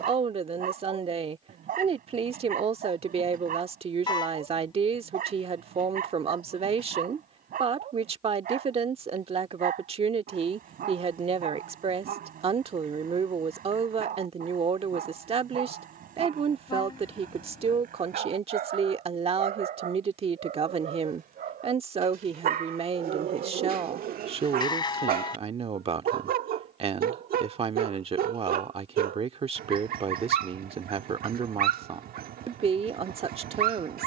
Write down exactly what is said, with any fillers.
older than the Sunday, and it pleased him also to be able thus to utilize ideas which he had formed from observation, but which by diffidence and lack of opportunity he had never expressed. Until the removal was over and the new order was established, Edwin felt that he could still conscientiously allow his timidity to govern him, and so he had remained in his shell. She'll little think I know about him, and, if I manage it well, I can break her spirit by this means and have her under my thumb. It would be on such terms